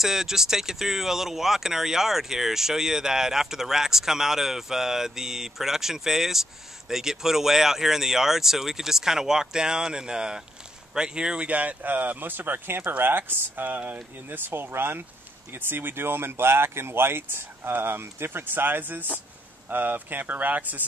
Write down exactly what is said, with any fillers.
to just take you through a little walk in our yard here, show you that after the racks come out of uh, the production phase, they get put away out here in the yard. So we could just kind of walk down, and uh, right here we got uh, most of our camper racks uh, in this whole run. You can see we do them in black and white, um, different sizes of camper racks. This